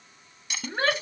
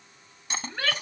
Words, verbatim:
Miss